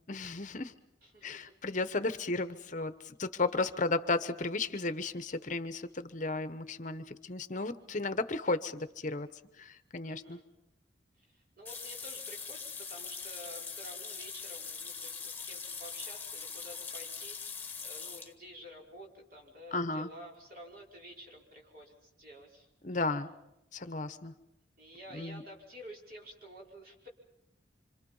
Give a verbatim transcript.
Придется адаптироваться. Вот тут вопрос про адаптацию привычки в зависимости от времени суток для максимальной эффективности. Ну, вот иногда приходится адаптироваться, конечно. Ну вот мне тоже приходится, потому что всё равно вечером, ну, то есть вот с кем-то пообщаться или куда-то пойти, э, ну, у людей же работы там, да, Ага. дела, всё равно это вечером приходится делать. Да, согласна. И я я М. адаптируюсь тем, что вот